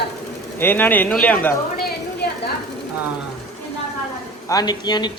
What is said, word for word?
ਇਹਨਾਂ ਨੇ ਇਹਨੂੰ ਲਿਆਂਦਾ ਹਾਂ ਆ ਨਿੱਕੀਆਂ ਨਿੱਕੀਆਂ